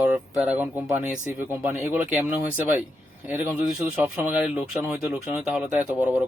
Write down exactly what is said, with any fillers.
Paragon company, CP company, এগুলো কেমনে হয়েছে ভাই? এরকম যদি শুধু সবসময় গাড়ির লোকসান হইতো লোকসান হইতো তাহলে তো এত বড় বড়